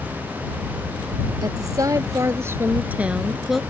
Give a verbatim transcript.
At the side farthest from the town, cloaked